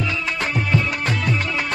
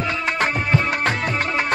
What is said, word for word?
(no speech)